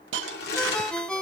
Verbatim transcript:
(no speech)